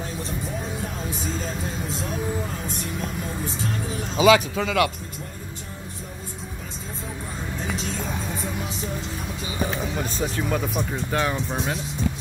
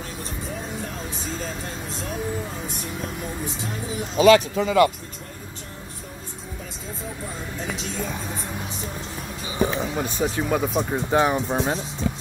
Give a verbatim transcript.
Alexa, turn it up. I'm gonna set you motherfuckers down for a minute.